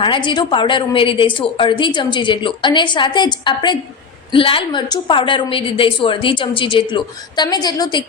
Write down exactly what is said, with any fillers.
ધાણા જીરું પાવડર ઉમેરી દઈશું અડધી ચમચી જેટલું, અને સાથે જ આપણે લાલ મરચું પાવડર ઉમેરી દઈશું અડધી ચમચી જેટલું. તમે જેટલું